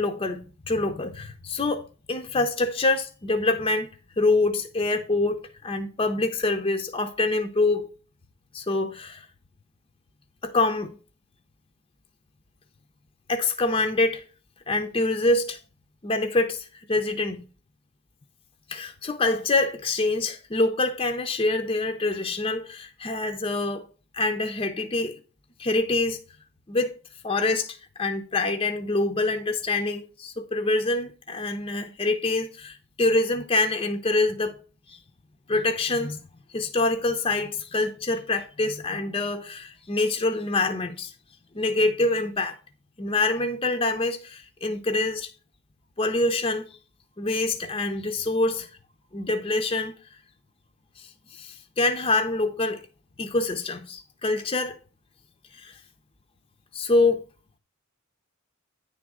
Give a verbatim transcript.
local to local. So infrastructures development, roads, airport, and public service often improve. So accom- ex-commanded and tourist benefits resident. So culture exchange, local can share their traditional has uh, and heritage heritage with forest and pride and global understanding. Supervision and uh, heritage tourism can encourage the protections, historical sites, culture practice, and uh, natural environments. Negative impact, environmental damage, increased pollution, waste, and resource depletion can harm local ecosystems. Culture, so